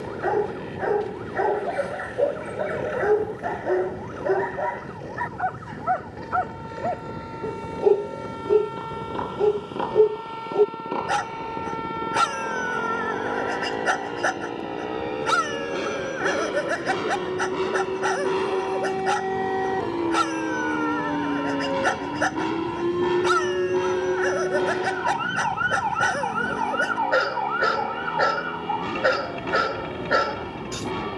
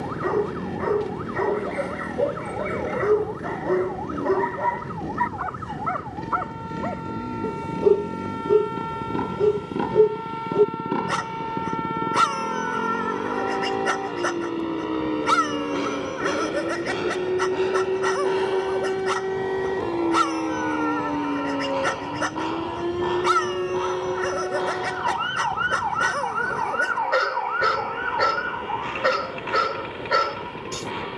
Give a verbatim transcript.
(no speech)